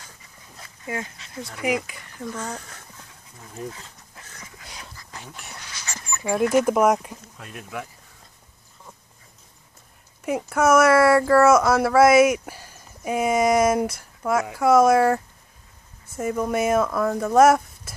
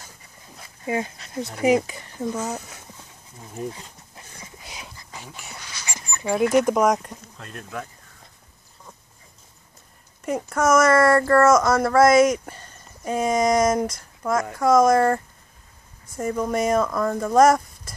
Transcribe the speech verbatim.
Yeah, there's pink know. and black. Oh, here's pink. You already did the black. Oh, you did the black? Pink collar, girl on the right, and black, black. collar, sable male on the left.